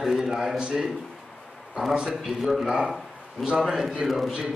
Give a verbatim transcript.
de l'A N C pendant cette période-là, nous avons été l'objet